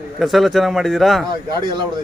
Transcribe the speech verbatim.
ಕೆಲಸ ಎಲ್ಲ ಚೆನ್ನಾಗಿ ಮಾಡಿದ್ದೀರಾ? ಗಾಡಿ ಎಲ್ಲ